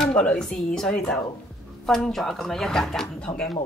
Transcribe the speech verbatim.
三個女士，所以就分咗咁樣一格格唔同嘅模